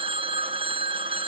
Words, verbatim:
(no speech)